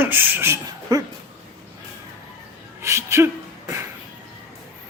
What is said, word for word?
Shh.